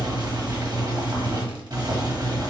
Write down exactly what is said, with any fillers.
(no speech)